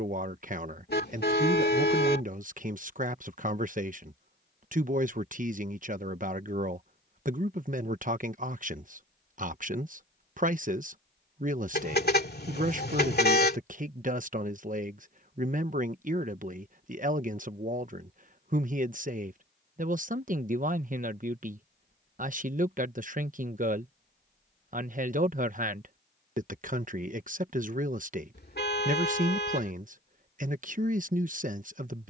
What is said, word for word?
water counter, and through the open windows came scraps of conversation. Two boys were teasing each other about a girl. A group of men were talking auctions. Options, prices, real estate. He brushed furtively at the caked dust on his legs, remembering irritably the elegance of Waldron, whom he had saved. There was something divine in her beauty, as she looked at the shrinking girl and held out her hand. At the country, except as real estate, never seen the plains, and a curious new sense of the